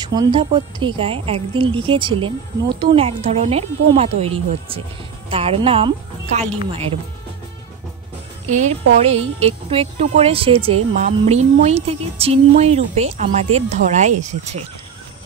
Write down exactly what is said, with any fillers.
সন্ধ্যা পত্রিকায় একদিন লিখেছিলেন নতুন এক ধরনের বোমা তৈরি হচ্ছে, তার নাম কালী মায়ের। এরপরেই একটু একটু করে সেজে মা মৃন্ময়ী থেকে চিন্ময়ী রূপে আমাদের ধরায় এসেছে।